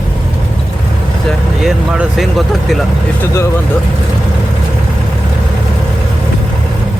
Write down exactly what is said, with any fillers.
ಏನು ಮಾಡೋ ಸೀನ್ ಗೊತ್ತಾಗ್ತಿಲ್ಲ ಇಷ್ಟು ದೂರ ಬಂದು.